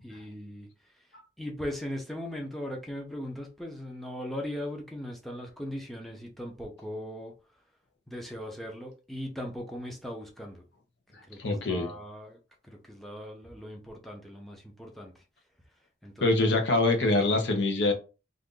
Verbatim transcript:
Y, y pues en este momento, ahora que me preguntas, pues no lo haría porque no están las condiciones y tampoco deseo hacerlo y tampoco me está buscando, que creo que es Ok. la, que creo que es la- la- lo importante, lo más importante. Pero yo ya Entonces, acabo de crear la semilla.